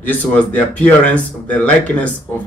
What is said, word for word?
This was the appearance of the likeness of